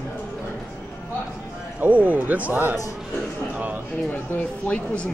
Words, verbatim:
Oh, good slap. Uh, anyway, the flake was in